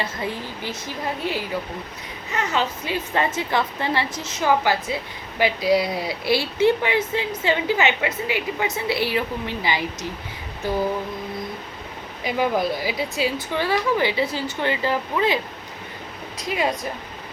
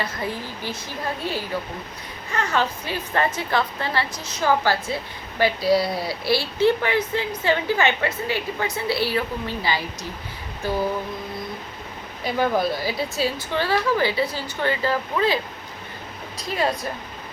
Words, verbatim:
High বেশিরভাগই এইরকম। হ্যাঁ, হাফ স্লিভস আছে, কাফতান আছে, সব আছে, but eighty percent seventy five percent eighty percent এইরকমই নাইটি। তো এবার বলো, এটা চেঞ্জ করে দেখাবো? এটা চেঞ্জ করে এটা পরে ঠিক আছে।